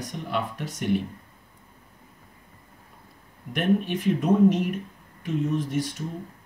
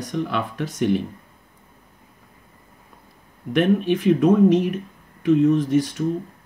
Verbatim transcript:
vessel after sealing. Then if you don't need to use these two